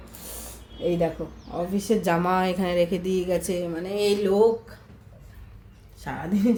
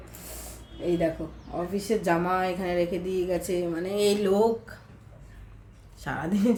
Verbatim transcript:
এই দেখো অফিসের জামা এখানে রেখে দিয়ে গেছে, মানে এই লোক সারাদিন